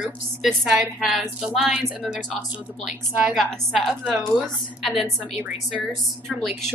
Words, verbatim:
groups. This side has the lines, and then there's also the blank side. I got a set of those, and then some erasers from Lakeshore.